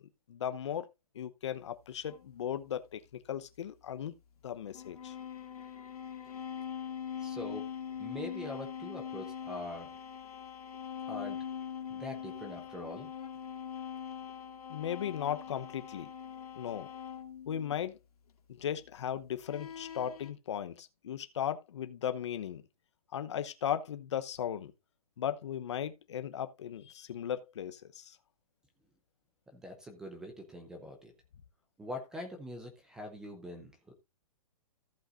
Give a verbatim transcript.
the more you can appreciate both the technical skill and the message. So maybe our two approaches are aren't that different after all. Maybe not completely. No. We might just have different starting points. You start with the meaning, and I start with the sound, but we might end up in similar places. That's a good way to think about it. What kind of music have you been